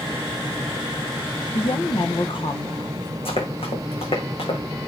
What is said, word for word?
Young men will come.